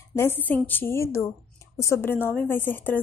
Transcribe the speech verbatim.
Nesse sentido, o sobrenome vai ser trazido